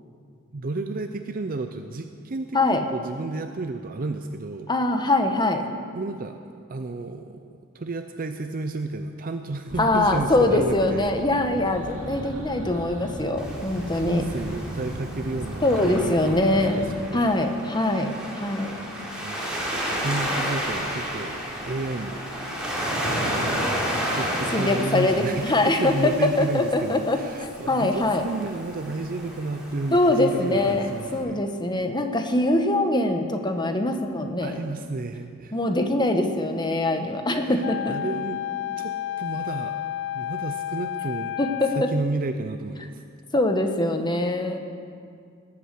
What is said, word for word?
どれぐらいできるんだろうっていう実験的にこうはい。自分でやってみることあるんですけど、ああ、はいはい。もうなんか、あの、取扱説明書みたいな単調な文章ああ、にしかそうですならなくて、よね。いやいや、絶対できないと思いますよ。本当に。音声で訴えかけるようなそうですよ内容ばっかりでね。すよはい、ね。はい、はい。そんな感じだったら結構 エーアイ にちょっと侵略される。はい。思ってんじゃないですけど、はい、はどうせんい。ならまだ大丈夫かなっていうのがそうです正直なところですね。ね。そうですね。なんか比喩表現とかもありますもんありまね。すね。もうできないですよね、エーアイ には。あれ、ちょっとまだ、まだ少なくとも先の未来かなと思います。そうですよね。